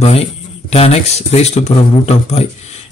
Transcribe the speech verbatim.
by tan x raised to the power of root of pi.